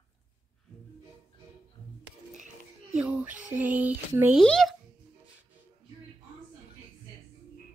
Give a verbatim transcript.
You'll see me?